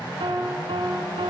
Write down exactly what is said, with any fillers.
(no speech)